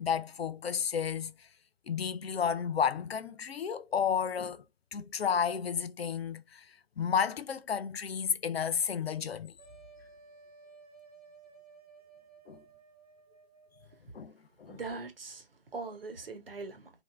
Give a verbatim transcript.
that focuses deeply on one country, or uh, to try visiting multiple countries in a single journey? That's always a dilemma.